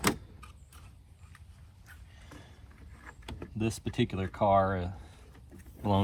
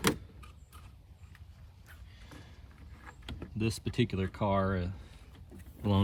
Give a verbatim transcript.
This particular car uh,